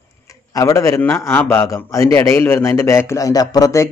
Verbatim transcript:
അവിടെ വരുന്ന ആ ഭാഗം, അതിൻ്റെ ഇടയിൽ വരുന്ന, അതിൻ്റെ ബാക്കിൽ, അതിൻ്റെ അപ്പുറത്തേക്ക്